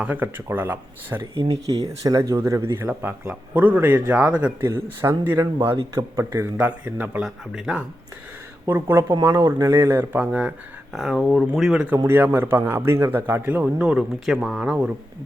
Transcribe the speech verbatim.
ஆக கற்றுக்கொள்ளலாம். சரி, இன்றைக்கி சில ஜோதிட விதிகளை பார்க்கலாம். ஒருவருடைய ஜாதகத்தில் சந்திரன் பாதிக்கப்பட்டிருந்தால் என்ன பலன் அப்படின்னா, ஒரு குழப்பமான ஒரு நிலையில் இருப்பாங்க, ஒரு முடிவெடுக்க முடியாமல் இருப்பாங்க. அப்படிங்கிறத காட்டிலும் இன்னொரு முக்கியமான ஒரு